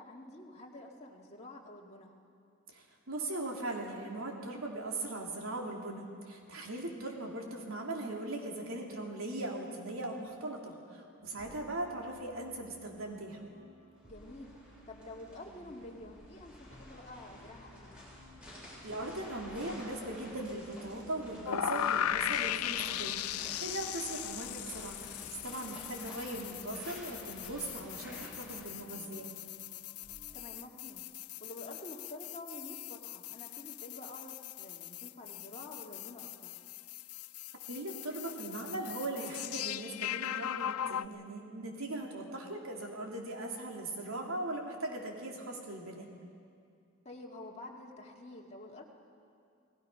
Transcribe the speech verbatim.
عندي وهل ده يأثر على الزراعة أو البناء؟ بصي، هو فعلا يعني نوع التربة بيأثر على الزراعة والبنى. تحليل التربة برضه في معمل هيقولك إذا كانت رملية أو طينية أو مختلطة، وساعتها بقى تعرفي أنسب استخدام ليها. جميل. طب لو الأرض رملية إيه أنسب حاجة بقى أزرعها؟ الأرض الرملية مناسبة جدا للبطاطا والبصل والبصل والفلفل، لأنها بتصرف المية بسرعة، بس طبعا محتاجة ري منتظم وكمبوست علشان تحتفظ بالمغذيات. تمام، مفهوم. ولو الأرض مختلطة ومش واضحة، أنا أبتدي إزاي بقى أعرف تنفع للزراعة ولا البناء أكتر؟ تحليل التربة في المعمل هو اللي هيحدد بالنسبة لنا نوع، يعني النتيجة هتوضح لك إذا الأرض دي أسهل للزراعة ولا محتاجة تجهيز خاص للبناء. طيب هو بعد التحليل لو الأرض